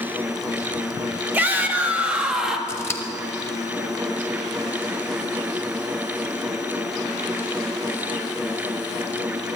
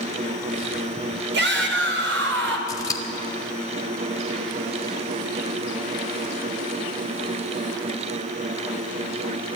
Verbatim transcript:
(no speech)